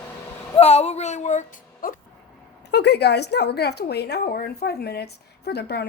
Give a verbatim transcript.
Wow, it really worked. Okay, okay guys, now we're gonna have to wait an hour and five minutes for the brownie.